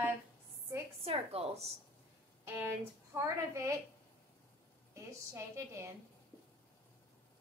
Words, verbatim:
have six circles, and part of it is shaded in.